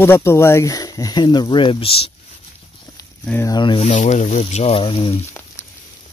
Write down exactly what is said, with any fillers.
pulled up the leg and the ribs, and I don't even know where the ribs are. I mean,